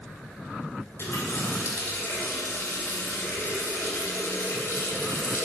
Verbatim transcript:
(no speech)